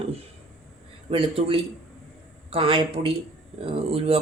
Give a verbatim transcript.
വെളുത്തുള്ളി, കായപ്പൊടി, ഉലുവ